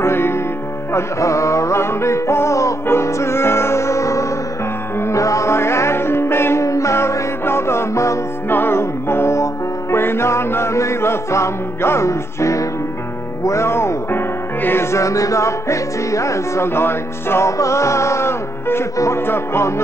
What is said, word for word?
three, and her only four foot two. Now they hadn't been married not a month no more, when underneath her thumb goes Jim. Well, isn't it a pity as the likes of her should put upon